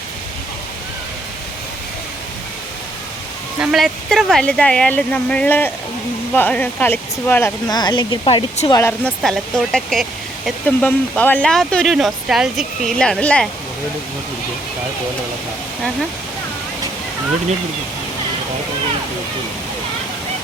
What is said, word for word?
നമ്മളെത്ര വലുതായാലും നമ്മൾ കളിച്ച് വളർന്ന അല്ലെങ്കിൽ പഠിച്ചു വളർന്ന സ്ഥലത്തോട്ടൊക്കെ എത്തുമ്പം വല്ലാത്തൊരു നൊസ്റ്റാൾജിക് ഫീലാണ് അല്ലേ? ആഹാ